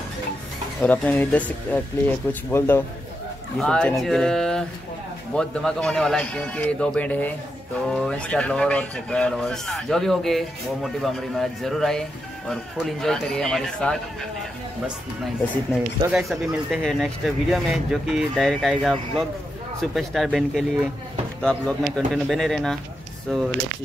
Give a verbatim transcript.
और अपने निर्देशक के लिए कुछ बोल दो यूट्यूब चैनल के लिए। बहुत धमाका होने वाला है क्योंकि दो बैंड है, तो स्टार लवर और खोपड़ा लवर्स जो भी होंगे वो मोटी बामरी में जरूर आए और फुल एंजॉय करिए हमारे साथ। बस इतना ही बस इतना ही तो गाइस अभी मिलते हैं नेक्स्ट वीडियो में, जो कि डायरेक्ट आएगा व्लॉग सुपरस्टार बैंड के लिए। तो आप लोग में कंटिन्यू बने रहना। So let's